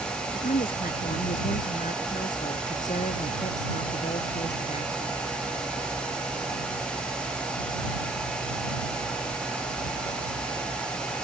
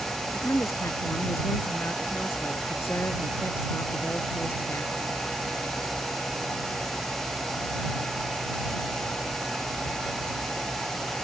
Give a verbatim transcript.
In this program, you're going to learn tools like observe and keep track very carefully.